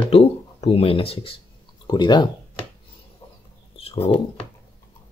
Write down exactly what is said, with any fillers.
to two minus x. புரியுதா? So